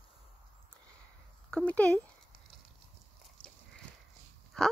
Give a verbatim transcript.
Kom med dig.